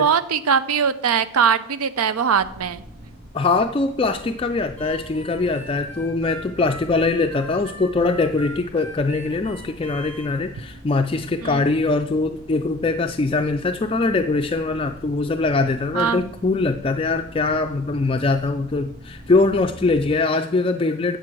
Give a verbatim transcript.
बहुत ही काफी होता है, काट भी देता है वो हाथ में। हाँ तो प्लास्टिक का भी आता है, स्टील का भी आता है, तो मैं तो प्लास्टिक वाला ही लेता था। उसको थोड़ा डेकोरेटिव करने के लिए ना, उसके किनारे किनारे माचिस के हम्म। काड़ी और जो एक रुपए का शीशा मिलता है छोटा सा डेकोरेशन वाला, तो वो सब लगा देता था। एकदम हाँ। कूल लगता था यार, क्या मतलब मजा था वो तो। प्योर नॉस्टैल्जिया है। आज भी अगर बेबलेट